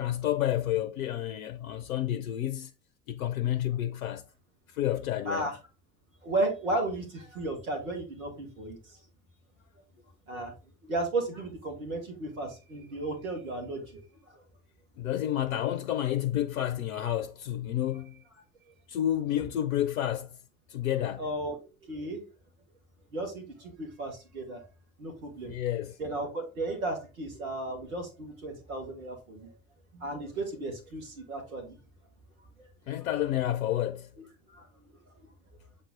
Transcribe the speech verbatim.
can stop by for your play on, on Sunday to eat the complimentary breakfast free of charge, right? Ah, when why will you still free of charge when you did not pay for it? Uh, they are supposed to give you the complimentary breakfast in the hotel you are lodging. It doesn't matter. I want to come and eat breakfast in your house too. You know, two meal, two breakfasts together. Okay, you just eat the two breakfasts together, no problem. Yes. Then I'll go, then if that's the case, uh, we just do twenty thousand naira for you, and it's going to be exclusive actually. Twenty thousand naira for what?